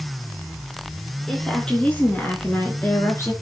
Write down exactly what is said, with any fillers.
If after using the aconite the eruption